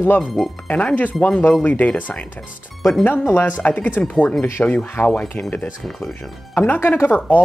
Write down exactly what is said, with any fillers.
love Whoop, and I'm just one lowly data scientist. But nonetheless, I think it's important to show you how I came to this conclusion. I'm not going to cover all